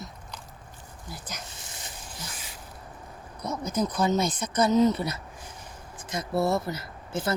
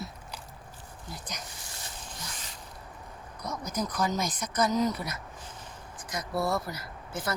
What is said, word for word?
นะจ๊ะก็ไว้ทั้งคอนใหม่สักกันพุ่นนะคักบ่พุ่นนะไปฟัง